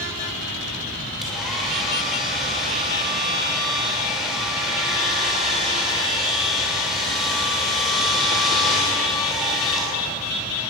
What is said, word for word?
(no speech)